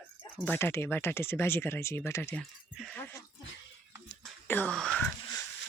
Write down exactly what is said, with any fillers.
बटाटे बटाट्याची भाजी करायची. बटाट्या